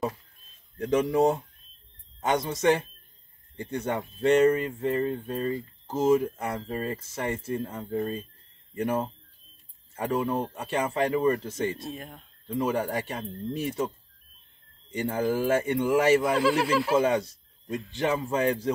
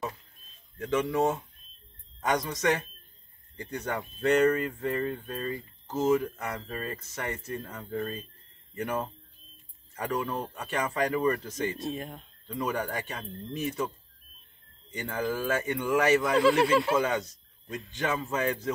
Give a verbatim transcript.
you don't know, as I say, it is a very, very, very good and very exciting and very, you know, I don't know, I can't find the word to say it. Yeah. To know that I can meet up in a li in live and living colors with Jam Vibes.